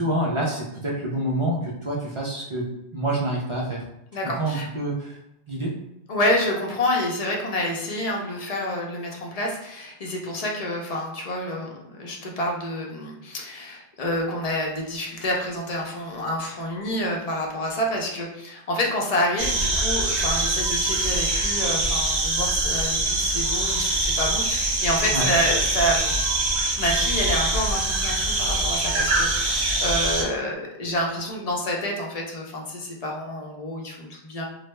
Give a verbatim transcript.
tu vois, là, c'est peut-être le bon moment que toi, tu fasses ce que moi, je n'arrive pas à faire. Tu D'accord. comprends un petit peu l'idée? Ouais, je comprends et c'est vrai qu'on a essayé, hein, de le faire, heu, de le mettre en place et c'est pour ça que enfin, tu vois, le je te parle de, mmh, heu, qu'on a des difficultés à présenter un front un front uni, heu, par rapport à ça parce qu'en fait, quand ça arrive, du coup, enfin, j'essaie de checker avec lui, heu, enfin, de voir si avec lui si c'est bon ou si c'est pas bon et en fait, Ouais. ça ça ma fille, elle est un peu en incompréhension par rapport à ça parce que, heu, j'ai l'impression que dans sa tête, en fait, enfin, tu sais, ses parents, en gros, ils font tout bien.